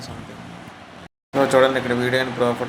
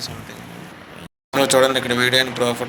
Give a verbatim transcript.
Something. చూడండి ఇక్కడ video in profit